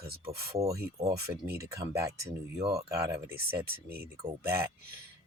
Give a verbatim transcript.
because before he offered me to come back to New York, God already said to me to go back